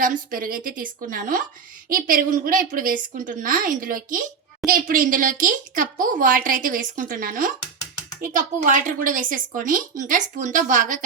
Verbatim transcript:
Grams పెరుగు అయితే తీసుకున్నాను. ఈ పెరుగును కూడా ఇప్పుడు వేసుకుంటున్నా ఇందులోకి. ఇంకా ఇప్పుడు ఇందులోకి కప్పు వాటర్ అయితే వేసుకుంటున్నాను. ఈ కప్పు వాటర్ కూడా వేసేసుకొని ఇంకా స్పూన్తో బాగా